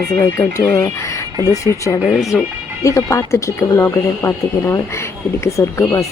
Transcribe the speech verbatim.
Welcome to this you channel. So நீங்கள் பார்த்துட்ருக்க விலாகனே பார்த்தீங்கன்னா இன்றைக்கி சொர்க்க வாசல்